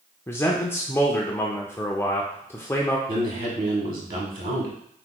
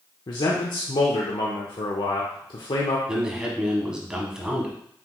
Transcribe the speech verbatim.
Resentment smoldered among them for a while, to flame up. Then the headman was dumbfounded.